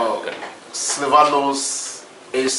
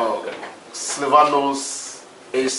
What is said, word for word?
Sylvanus is